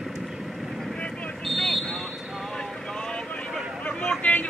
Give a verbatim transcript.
More dangerous.